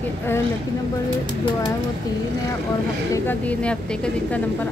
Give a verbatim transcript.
लेकिन नंबर जो है वो तीन है और हफ्ते का दिन है। हफ्ते के दिन का नंबर